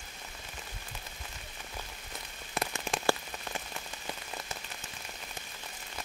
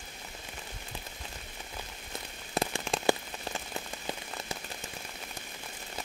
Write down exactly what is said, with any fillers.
(no speech)